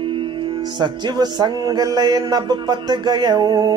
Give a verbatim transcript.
सचिव संग लय नब पत गयऊं।